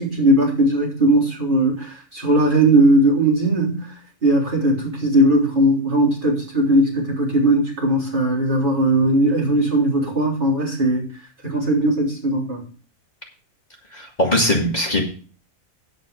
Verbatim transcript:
et qui débarque directement sur, heu, sur l'arène, heu, de Ondine et après tu as tout qui se développe vraiment vraiment petit à petit. Tu veux bien X P tes Pokémon, tu commences à les avoir, heu, au ni évolution niveau trois. Enfin, en vrai, c'est ça commence à être bien satisfaisant, quoi. En plus, c'est ce qui est